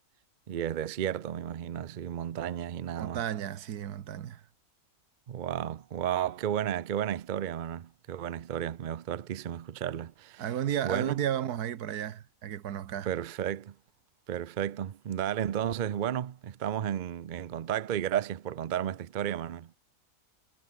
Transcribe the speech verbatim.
Y es desierto, me imagino, así, montañas y nada más. Montaña, sí, montaña. Wow, wow, qué buena, qué buena historia, mano. Qué buena historia. Me gustó hartísimo escucharla. Algún día, algún Bueno, día vamos a ir para allá, a que conozcas. perfecto, perfecto. Dale, entonces, bueno, estamos en, en contacto y gracias por contarme esta historia, Manuel.